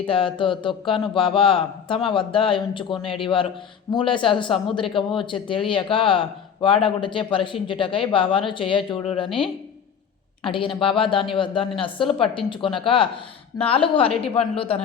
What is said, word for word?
తొక్కను బాబా తమ వద్ద ఉంచుకునేడివారు. మూలశాస సముద్రికము తెలియక వాడగుటచే పరీక్షించుటకై బాబాను చేయ చూడుడని అడిగిన బాబా దాన్ని దానిని అస్సలు పట్టించుకొనక నాలుగు అరటి పండ్లు తన